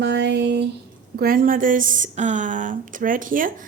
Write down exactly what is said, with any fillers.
my grandmother's uh, thread here.